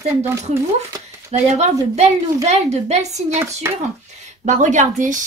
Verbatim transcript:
certaines d'entre vous, il va y avoir de belles nouvelles, de belles signatures. Bah regardez,